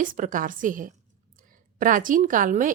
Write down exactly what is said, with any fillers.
इस प्रकार से है। प्राचीन काल में